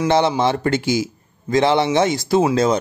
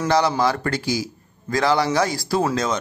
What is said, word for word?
పిండాల మార్పిడికి విరాళంగా ఇస్తూ ఉండేవారు.